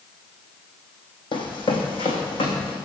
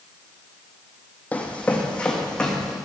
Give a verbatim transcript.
(no speech)